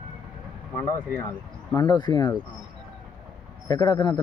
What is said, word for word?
మండవ శ్రీనాథ్ మండవ శ్రీనాథ్ ఎక్కడ అతను